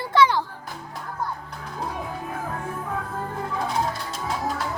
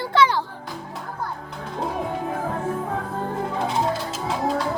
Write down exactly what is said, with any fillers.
(no speech)